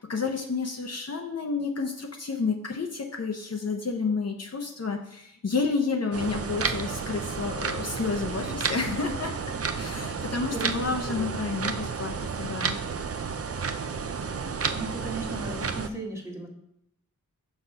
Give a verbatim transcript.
показались мне совершенно неконструктивной критикой, задели мои чувства. Еле-еле у меня получилось скрыть слё слёзы в офисе, потому что была уже на грани расплакаться, да. Ну, ты, конечно, да, ты ценишь, видимо